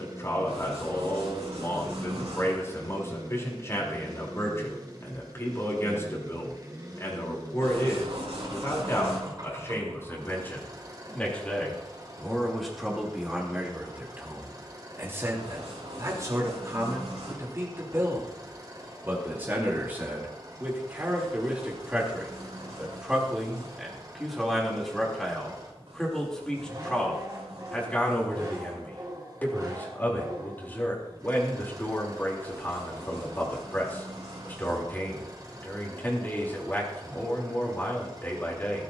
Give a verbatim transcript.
Trala has all along been the bravest and most efficient champion of virtue and the people against the bill. And the report is, without doubt, a shameless invention. Next day, Laura was troubled beyond measure at their tone, and said that that sort of comment would defeat the bill. But the senator said, with characteristic treachery, the truckling and pusillanimous reptile, crippled speech Trala, has gone over to the enemy. Papers of it will desert when the storm breaks upon them from the public press. The storm came. During ten days it waxed more and more violent day by day.